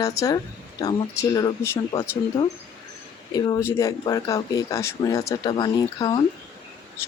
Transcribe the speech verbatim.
আচার, এটা আমার ছেলেরও ভীষণ পছন্দ। এভাবে যদি একবার কাউকে এই কাশ্মীরি আচারটা বানিয়ে খাওয়ান,